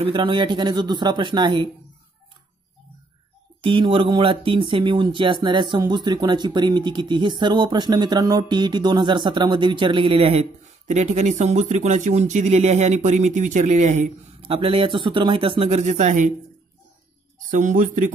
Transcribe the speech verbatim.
तर मित्रांनो या ठिकाणी जो दुसरा प्रश्न आहे, तीन वर्गमुळात तीन सेमी उंची असणाऱ्या समभुज त्रिकोणाची परिमिती किती? हे सर्व प्रश्न मित्रांनो टीईटी दोन हजार सतरा मध्ये विचारले गेलेले आहेत. तर या ठिकाणी समभुज त्रिकोणाची उंची दिलेली आहे आणि परिमिती विचारलेली आहे. आपल्याला याचं सूत्र माहित असणं गरजेचं आहे. समभुज त्रिकोण